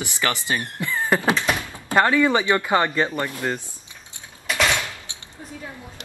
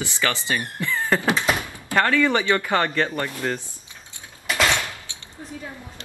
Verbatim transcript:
Disgusting. How do you let your car get like this? Because you don't wash it.